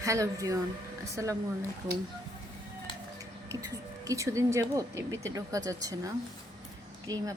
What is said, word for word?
Hello everyone, আসসালামু আলাইকুম। কিছু কিছুদিন যাবত এমবিতে ঢোকা যাচ্ছে না, ক্রিম